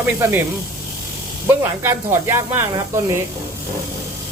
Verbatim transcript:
มีสนิมเบื้องหลังการถอดยากมากนะครับต้นนี้